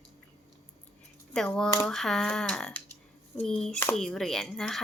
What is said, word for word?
The World ค่ะมีสี่เหรียญนะคะ